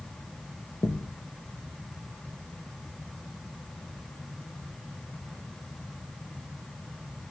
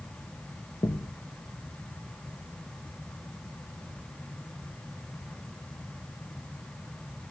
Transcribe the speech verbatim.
(no speech)